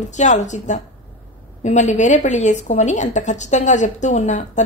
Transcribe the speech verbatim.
గురించి ఆలోచిద్దాం. మిమ్మల్ని వేరే పెళ్లి చేసుకోమని అంత ఖచ్చితంగా చెప్తూ ఉన్నా